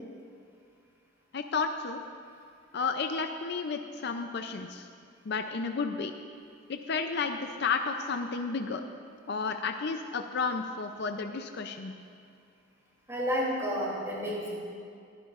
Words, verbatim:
I thought so. Uh, it left me with some questions, but in a good way. It felt like the start of something bigger, or at least a prompt for further discussion. I like uh, ethics